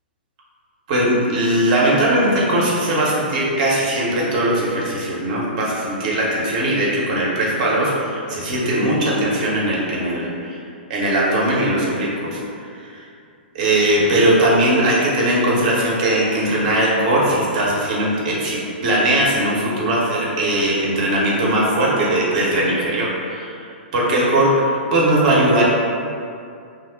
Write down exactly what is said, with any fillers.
Pues, lamentablemente el core sí se va a sentir casi siempre en todos los ejercicios, ¿no? Vas a sentir la tensión y de hecho con el press cuadros se siente mucha tensión en el, en el, en el abdomen y los oblicuos. Eh, pero también hay que tener en consideración que, que entrenar el core, si estás haciendo, eh, si planeas en un futuro hacer eh, entrenamiento más fuerte de, del tren inferior, porque el core pues nos va a ayudar